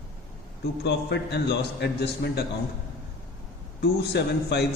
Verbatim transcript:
to profit and loss adjustment account two seven five